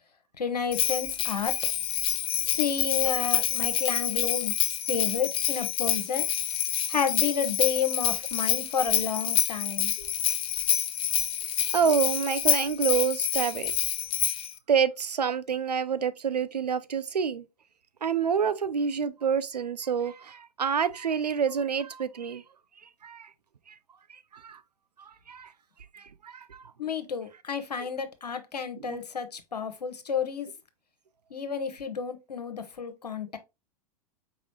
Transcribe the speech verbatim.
Renaissance art, seeing uh, Michelangelo David in a person has been a dream of mine for a long time. Oh, Michelangelo's David. That's something I would absolutely love to see. I'm more of a visual person, so art really resonates with me. Me too. I find that art can tell such powerful stories even if you don't know the full context.